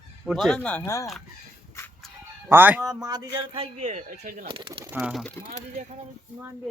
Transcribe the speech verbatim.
উঠছে না হ্যাঁ আয় মা দিজার থাকবে এই ছেড়ে দিলাম হ্যাঁ হ্যাঁ মা দিজা খারাপ মানবে